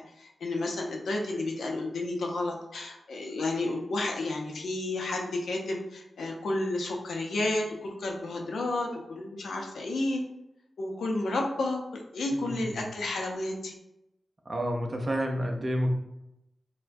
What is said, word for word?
إن مثلًا الdiet اللي بيتقال قدّامي ده غلط، آآ يعني واح يعني في حد كاتب آآ كُل سكريات وكُل كربوهيدرات وكُل مش عارفة إيه، وكُل مربى وكُل إيه كل إمم. الأكل الحلويات دي؟ آه، متفهم قد إيه م